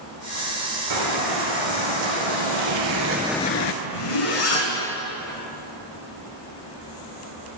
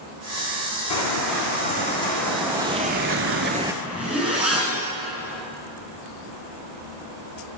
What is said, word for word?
(no speech)